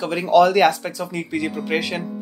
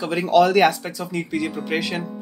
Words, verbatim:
covering all the aspects of NEET P G preparation.